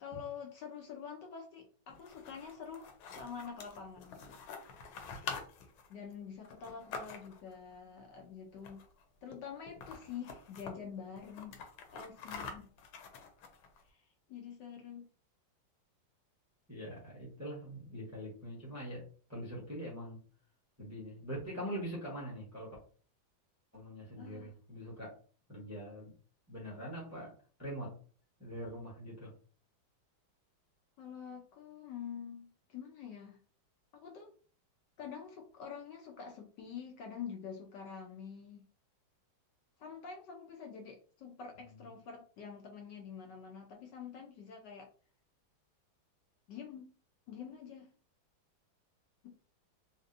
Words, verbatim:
Kalau seru-seruan tuh pasti aku sukanya seru sama anak lapangan. Dan bisa ketawa-ketawa juga. Abis itu terutama itu sih jajan bareng asli. Jadi seru. Ya itulah lika-likunya, cuma ya kalau disuruh pilih emang lebih ini. Berarti kamu lebih suka mana nih kalau kamunya sendiri? Uh. Lebih suka kerja beneran apa remote dari rumah gitu? Kalau aku hmm, gimana ya? Aku tuh kadang suka, orangnya suka sepi, kadang juga suka rame. Sometimes aku bisa jadi super extrovert yang temennya di mana-mana, tapi sometimes bisa kayak diem, diem aja.